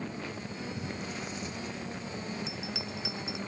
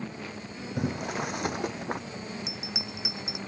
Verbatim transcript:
(no speech)